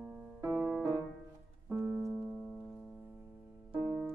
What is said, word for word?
(no speech)